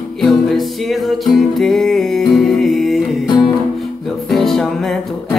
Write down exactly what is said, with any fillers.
Eu preciso te ter. Meu fechamento é